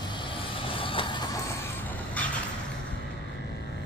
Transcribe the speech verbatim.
(no speech)